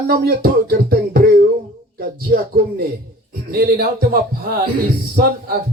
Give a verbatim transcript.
Nam yutu kerteng breu ka Giacom ni. Nilinaw tu mapan is son of